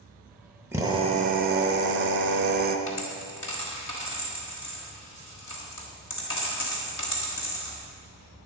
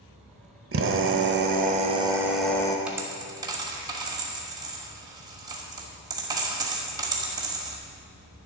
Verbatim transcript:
(no speech)